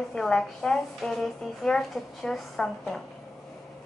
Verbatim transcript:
Selections, it is easier to choose something.